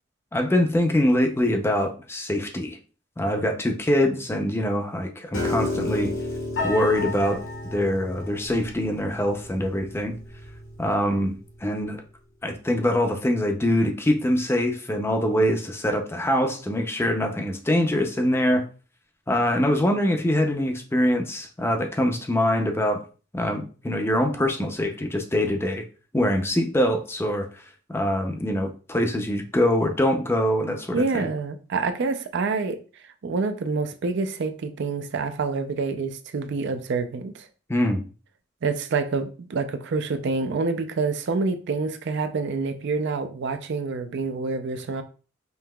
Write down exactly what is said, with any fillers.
I've been thinking lately about safety. Uh, I've got two kids, and you know, like I'm constantly worried about their uh, their safety and their health and everything. Um, and I think about all the things I do to keep them safe and all the ways to set up the house to make sure nothing is dangerous in there. Uh, and I was wondering if you had any experience uh, that comes to mind about um, you know, your own personal safety, just day to day, wearing seat belts or um, you know, places you go or don't go, that sort of thing. Yeah, I I guess I one of the most biggest safety things that I follow every day is to be observant. Hmm. That's like a like a crucial thing, only because so many things can happen, and if you're not watching or being aware of your surroundings.